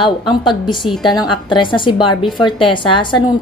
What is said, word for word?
ang pagbisita ng aktres na si Barbie Forteza sa noong